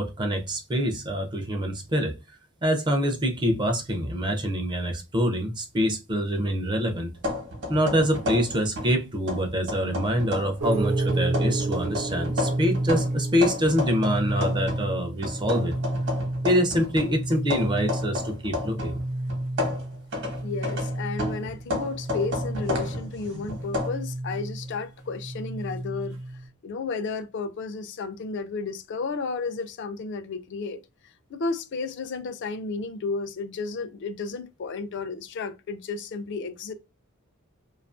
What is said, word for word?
what connects space uh, to human spirit. As long as we keep asking, imagining, and exploring, space will remain relevant, not as a place to escape to, but as a reminder of how much there is to understand. Space, does, space doesn't demand uh, that uh, we solve it. It is simply it simply invites us to keep looking. Yes, and when I think about space in relation to human purpose, I just start questioning rather, you know, whether purpose is something that we discover or is it something that we create. Because space doesn't assign meaning to us, it doesn't it doesn't point or instruct, it just simply exists